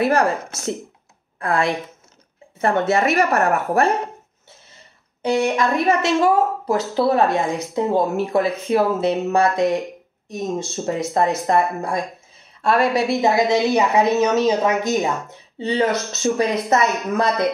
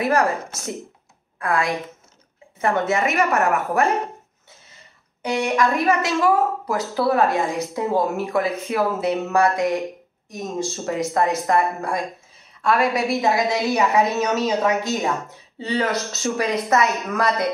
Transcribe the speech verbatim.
Arriba, a ver, sí, ahí. Empezamos de arriba para abajo, ¿vale? Eh, arriba tengo pues todo labiales, tengo mi colección de Mate In Superstar, Star, a ver, a ver Pepita, que te lía, cariño mío, tranquila, los Super Style Mate